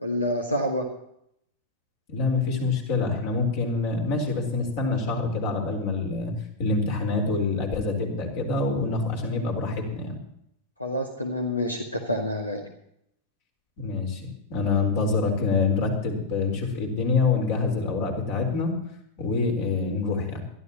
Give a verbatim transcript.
ولا صعبة؟ لا ما فيش مشكلة، احنا ممكن ماشي، بس نستنى شهر كده على بال ما ال- الامتحانات والأجازة تبدأ كده، وناخد عشان يبقى براحتنا يعني. خلاص تمام ماشي، اتفقنا يا غالي. ماشي، أنا أنتظرك، نرتب نشوف إيه الدنيا ونجهز الأوراق بتاعتنا ونروح يعني.